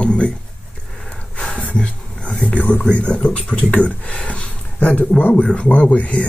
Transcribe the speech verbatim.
on me. I think you'll agree that looks pretty good. And while we're while we're here,